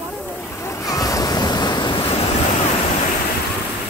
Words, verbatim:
(no speech)